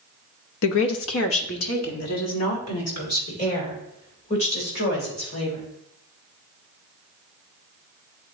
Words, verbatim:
The greatest care should be taken that it has not been exposed to the air, which destroys its flavor.